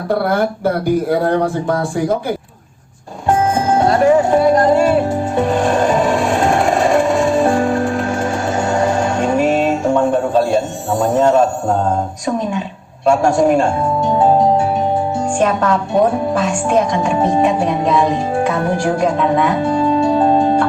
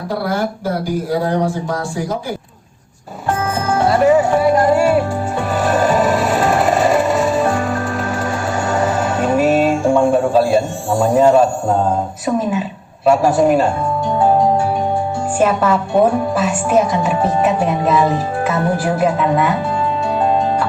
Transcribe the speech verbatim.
Tarat na di era masing-masing. Okay. Dali, dali. Ini teman baru kalian, namanya Ratna Suminar. Ratna Suminar. Siapapun pasti akan terpikat dengan Gali. Kamu juga kan, Nak?